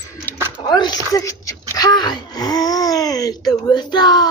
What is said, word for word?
Artık çıkar. Hey,